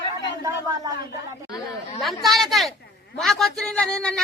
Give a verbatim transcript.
లంచాలకే మాకు వచ్చిన